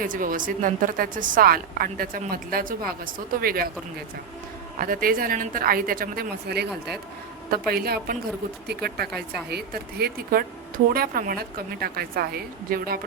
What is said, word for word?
घ्यायचं व्यवस्थित. नंतर त्याचं साल आणि त्याचा मधला जो भाग असतो तो वेगळा करून घ्यायचा. आता ते झाल्यानंतर आई त्याच्यामध्ये मसाले घालतात. तर पहिलं आपण घरगुती तिखट टाकायचं आहे. तर हे तिखट थोड्या प्रमाणात कमी टाकायचं आहे. जेवढं आपण